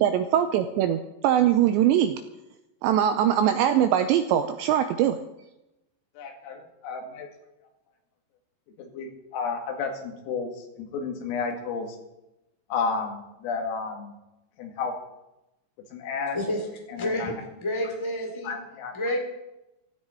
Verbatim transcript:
set and focus and find you who you need. I'm, a, I'm, I'm an admin by default. I'm sure I could do it. Um, it's, because we, uh, I've got some tools, including some A I tools, um, that um, can help with some ads. And Greg, Greg, Greg,